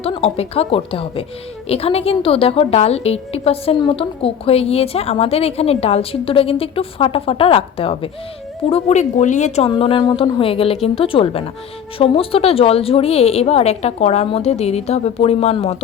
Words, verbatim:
মতন অপেক্ষা করতে হবে। এখানে কিন্তু দেখো ডাল এইট্টি পার্সেন্ট মতন কুক হয়ে গিয়েছে। আমাদের এখানে ডাল সিদ্ধটা কিন্তু একটু ফাটা ফাটা রাখতে হবে, পুরোপুরি গলিয়ে চন্দনের মতন হয়ে গেলে কিন্তু চলবে না। সমস্তটা জল ঝরিয়ে এবার একটা কড়ার মধ্যে দিয়ে দিতে হবে পরিমাণ মতো